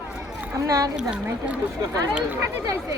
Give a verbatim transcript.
আমরা আগে দাম নাই কেন খাতে যাইছে